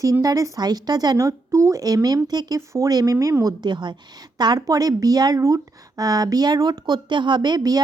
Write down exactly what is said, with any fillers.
সিন্ডারের সাইজটা যেন two M M থেকে ফোর এম এম এর মধ্যে হয়। তারপরে বিয়ার রুট বিয়ার রোড করতে হবে। বিয়ার